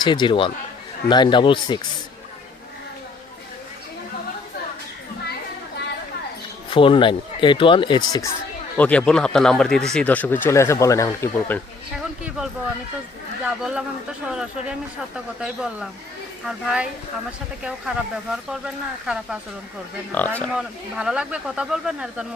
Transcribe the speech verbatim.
Three zero one nine double six four nine eight one eight six. ওকে বোন, আপনার number দিয়ে দিচ্ছি, দর্শক চলে আসে, বলেন এখন কি বলবেন? এখন কি বলবো, আমি তো যা বললাম আমি তো সরাসরি আমি সত্য কথাই বললাম। আর ভাই আমার সাথে কেউ খারাপ ব্যবহার করবেন না, খারাপ আচরণ করবেন না, ভালো লাগবে কথা বলবেন আর